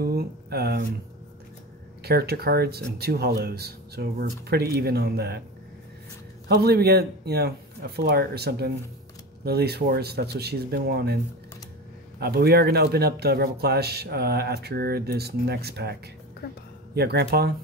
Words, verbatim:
Two um, character cards and two holos, so we're pretty even on that. Hopefully we get, you know, a full art or something. Lily Swartz, that's what she's been wanting. Uh, but we are going to open up the Rebel Clash uh, after this next pack. Grandpa. Yeah, Grandpa.